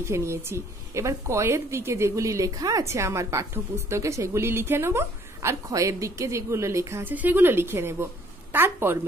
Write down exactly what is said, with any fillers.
লিখে নিয়েছি। এবার কয়ের দিকে যেগুলি লেখা আছে আমার পাঠ্যপুস্তকে সেগুলি লিখে নেব, আর ক্ষয়ের দিকে যেগুলো লেখা আছে সেগুলো লিখে নেব। তারপর